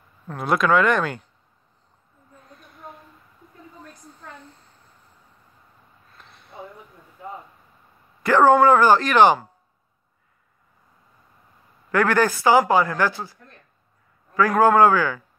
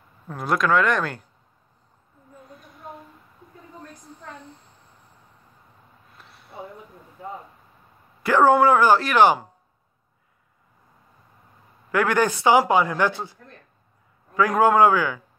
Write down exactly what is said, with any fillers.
You're looking right at me. Oh, no, look at Ron. He's gonna go make some friends. Oh, they're looking at the dog. Get Roman over there. Eat him. Maybe they stomp on him. That's what. Come here. Bring Roman over here.